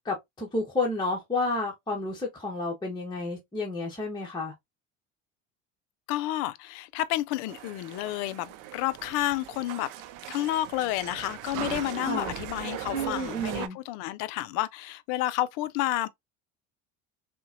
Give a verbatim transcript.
กับทุกๆคนเนาะว่าความรู้สึกของเราเป็นยังไงอย่างเงี้ยใช่ไหมคะก็ถ้าเป็นคนอื่นๆเลยแบบรอบข้างคนแบบข้างนอกเลยอะนะคะก็ไม่ได้มานั่งค่ะแบบอธิบายให้เขาอืฟังไม่ได้มๆๆพูดตรงนั้นแต่ถามว่าเวลาเขาพูดมา